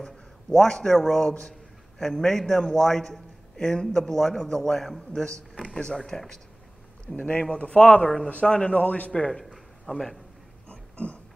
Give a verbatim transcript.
washed their robes and made them white in the blood of the Lamb. This is our text. In the name of the Father, and the Son, and the Holy Spirit. Amen.